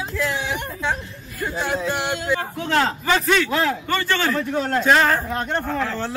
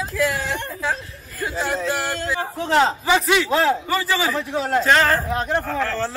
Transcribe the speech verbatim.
Je t'adore. Merci. Ouais. Comment tu vas? Tiens.